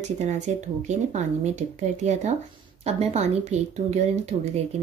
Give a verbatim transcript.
अच्छी तरह से धो के इन्हें पानी में डिप कर दिया था। अब मैं पानी फेंक दूंगी और इन्हें थोड़ी देर के